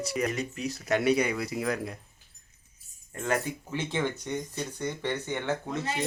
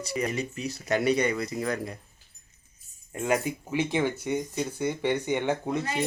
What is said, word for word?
piece தண்ணி காய வச்சுங்க பாருங்க, எல்லாத்தையும் குளிக்க வச்சு சிறுசு பெருசு எல்லாம் குளிச்சு